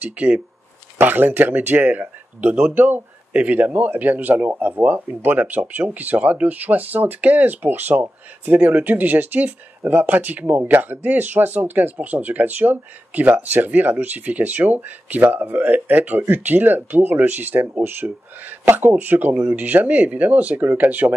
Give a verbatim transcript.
pratiqué par l'intermédiaire de nos dents, évidemment, eh bien, nous allons avoir une bonne absorption qui sera de soixante-quinze pour cent. C'est-à-dire le tube digestif va pratiquement garder soixante-quinze pour cent de ce calcium qui va servir à l'ossification, qui va être utile pour le système osseux. Par contre, ce qu'on ne nous dit jamais, évidemment, c'est que le calcium